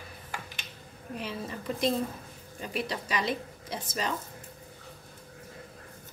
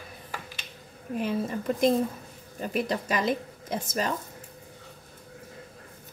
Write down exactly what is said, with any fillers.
And I'm putting a bit of garlic as well.